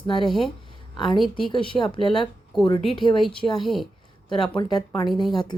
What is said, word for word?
असणार आहे आणि ती कशी आपल्याला कोरडी ठेवायची आहे, तर आपण त्यात पाणी नाही घातलं